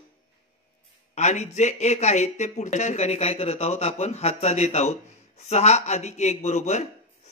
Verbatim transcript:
आणि जे एक आहे ते पुढच्या ठिकाणी काय करत आहोत आपण हातचा देत आहोत. सहा अधिक एक बरोबर